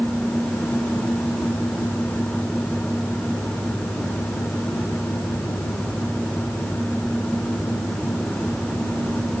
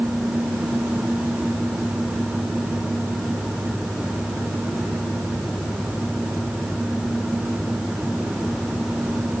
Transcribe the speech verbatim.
(no speech)